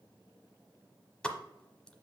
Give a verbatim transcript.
(no speech)